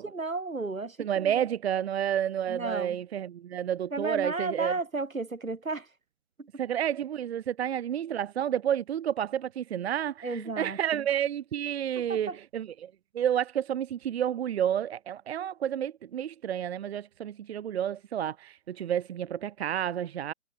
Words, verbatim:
que não, Lu, acho Você não é que médica? Não é não é não é Não. enfermeira, não é Você não é doutora? Aí você nada. é Ah, você é o quê? Secretária? secre é tipo isso, você tá em administração depois de tudo que eu passei pra te ensinar? É Exato. meio que eu eu acho que eu só me sentiria orgulhosa é é uma coisa meio meio estranha, né, mas eu acho que só me sentiria orgulhosa se, sei lá, eu tivesse minha própria casa já.